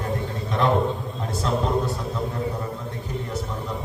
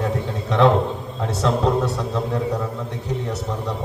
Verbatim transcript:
या ठिकाणी करावं आणि संपूर्ण संगमनेरकरांना देखील या स्पर्धा